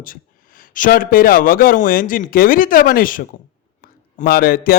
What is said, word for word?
છે. શર્ટ પહેર્યા વગર હું એન્જિન કેવી રીતે બની શકું? મારે અત્યારે